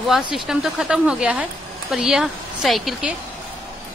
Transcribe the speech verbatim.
वह सिस्टम तो खत्म हो गया है, पर यह साइकिल के